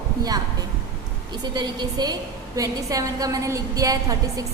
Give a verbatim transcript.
यहाँ पे। इसी तरीके से सत्ताईस का मैंने लिख दिया है, छत्तीस